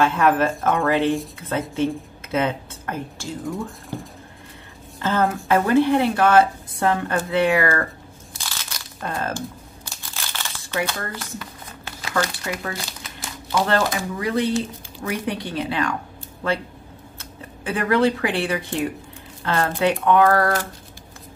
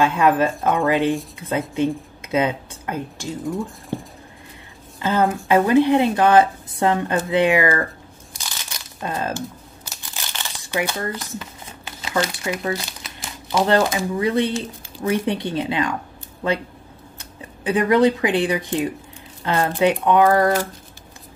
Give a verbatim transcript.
I have it already because I think that I do. Um, I went ahead and got some of their um, scrapers, card scrapers, although I'm really rethinking it now. Like, they're really pretty, they're cute. Uh, they are